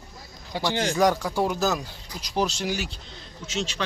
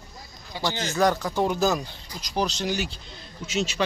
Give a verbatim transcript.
Matizlar qatoridan uch porsiynlik uchinchi